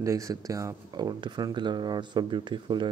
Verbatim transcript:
देख सकते हैं आप, और different colour are so beautiful है।